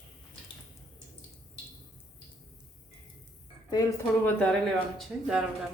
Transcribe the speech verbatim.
તેલ થોડું વધારે લેવાનું છે દાળ વડામાં.